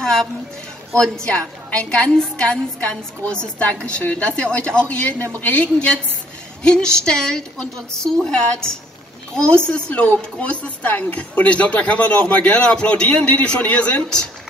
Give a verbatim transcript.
haben. Und ja, ein ganz, ganz, ganz großes Dankeschön, dass ihr euch auch hier in dem Regen jetzt hinstellt und uns zuhört. Großes Lob, großes Dank. Und ich glaube, da kann man auch mal gerne applaudieren, die, die schon hier sind.